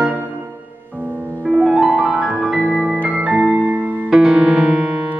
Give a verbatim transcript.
(no speech)